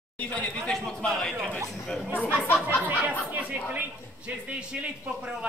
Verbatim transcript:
Ty jsi moc malej, musíme se přece jasně řekli, že zdejší lid poprvé